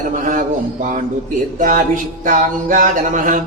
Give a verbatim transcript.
नमः। ओम पांडुतीर्थाभिषिक्तांगाय नमः।